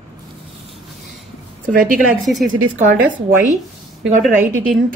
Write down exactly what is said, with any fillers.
So vertical axis is it is called as y. We got to write it in